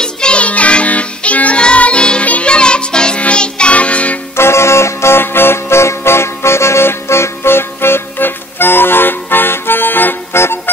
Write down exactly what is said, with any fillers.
estrellas, en colores de florestas pretas.